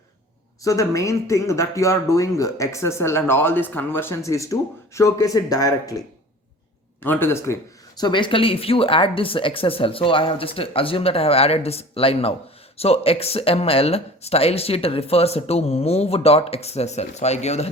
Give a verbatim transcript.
So the main thing that you are doing X S L and all these conversions is to showcase it directly onto the screen. So basically if you add this X S L, so I have just assumed that I have added this line now. So X M L style sheet refers to move.xsl. So I gave the